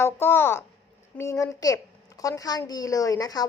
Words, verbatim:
เราก็มีเงินเก็บค่อนข้างดีเลยนะคะ